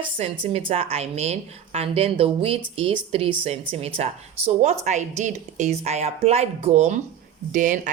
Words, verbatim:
centimeter I mean, and then the width is three centimeter. So what I did is I applied gum, then